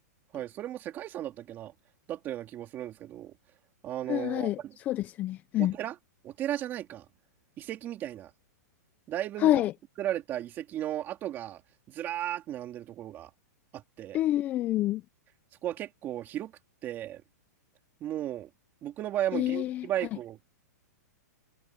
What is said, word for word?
はい、それも世界遺産だったっけな、だったような気もするんですけど、あうん、はの、い。そうですよね。うん。お寺お寺じゃないか。遺跡みたいな。だいぶ昔にはい。作られた遺跡の跡がずらーって並んでるところがあっうて、ん。そこは結構広くって、もう僕の場合はもう原付えー、はい。バイクを